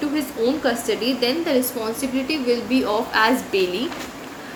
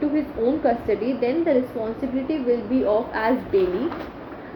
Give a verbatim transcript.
to his own custody, then the responsibility will be of as bailee.